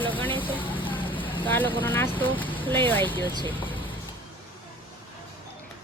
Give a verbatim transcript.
ગણે છે તો આ લોકોનો નાસ્તો લઈ આવી ગયો છે।